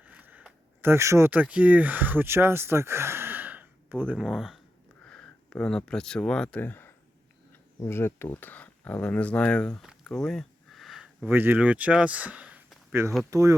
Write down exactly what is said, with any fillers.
Так що такий участок будемо, певно, працювати вже тут. Але не знаю коли. Виділю час, підготую.